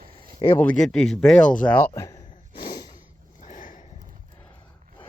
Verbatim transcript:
able to get these bales out.